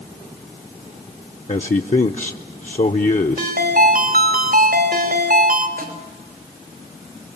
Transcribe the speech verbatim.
As he thinks, so he is.